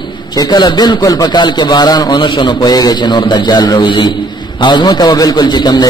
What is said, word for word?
چې کله بالکل په کال کې باران اونشو نو پوهیږي چې نور دجال راوځي او ځمکه به بالکل چې کم